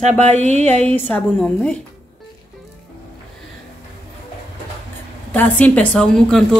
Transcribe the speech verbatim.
Trabalhei aí, sabe o nome, né? Tá assim, pessoal, no cantor.